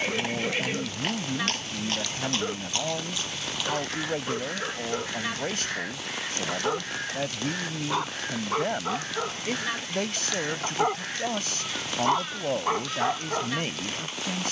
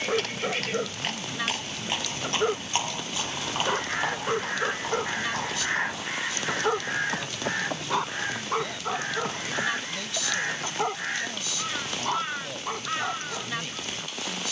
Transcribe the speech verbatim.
number down how people below or conversely, as we condemn if they serve to put dust on the floor that is made from